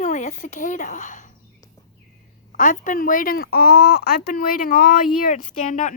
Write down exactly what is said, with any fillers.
Finally, a cicada. I've been waiting all I've been waiting all year to stand out